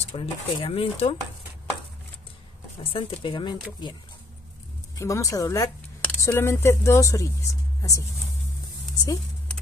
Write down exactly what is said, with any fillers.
Ponerle pegamento, bastante pegamento, bien, y vamos a doblar solamente dos orillas, así, ¿sí?